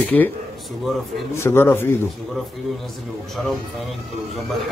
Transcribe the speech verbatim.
ايه؟ سيجاره في ايده سيجاره في ايده سيجاره في ايده نازل وشنب وفاهم انت وظبط